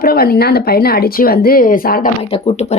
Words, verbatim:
அப்புறம் வந்தீங்கன்னா அந்த பையனை அடித்து வந்து சாரதாம்மா கிட்ட கூப்பிட்டு போகிறாங்க.